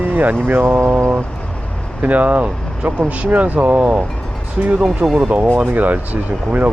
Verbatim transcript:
아니면 그냥 조금 쉬면서 수유동 쪽으로 넘어가는 게 나을지 지금 고민하고